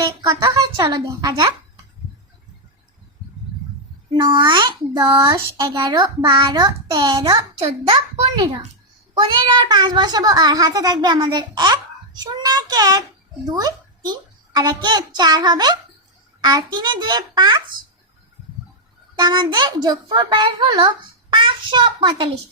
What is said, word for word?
কত হয় চলো দেখা যাক। নয়, দশ, এগারো, বারো, তেরো, চোদ্দ, পনেরো। পনেরো আর পাঁচ বসাবো আর হাতে থাকবে আমাদের এক। শূন্য একে এক, দুই, তিন আর একে চার হবে, আর তিনে দুয়ে পাঁচ। আমাদের যোগফল বের হলো পাঁচশো পঁয়তাল্লিশ।